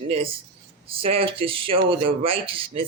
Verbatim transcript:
This serves to show the righteousness